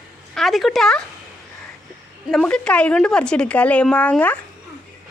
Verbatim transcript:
ആദിക്കുട്ടാ നമുക്ക് കൈ കൊണ്ട് പറിച്ചെടുക്കാം അല്ലേ മാങ്ങ?